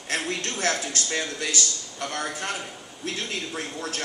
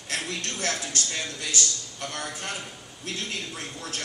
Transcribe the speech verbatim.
And we do have to expand the base of our economy. We do need to bring more jobs.